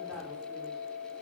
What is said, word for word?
(no speech)